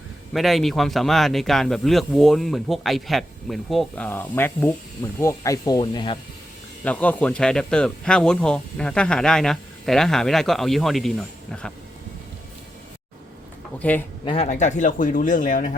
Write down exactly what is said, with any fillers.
ไม่ได้มีความสามารถในการแบบเลือกโวลต์เหมือนพวก iPad เหมือนพวกเอ่อ MacBook เหมือนพวก iPhone นะครับเราก็ควรใช้อะแดปเตอร์ห้าโวลต์พอนะครับถ้าหาได้นะแต่ถ้าหาไม่ได้ก็เอายี่ห้อดีๆหน่อยนะครับโอเคนะฮะหลังจากที่เราคุยรู้เรื่องแล้วนะครับ